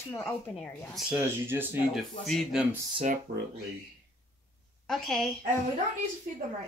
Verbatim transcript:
more open area. It says you just need no, to feed them separately. Okay. And we don't need to feed them right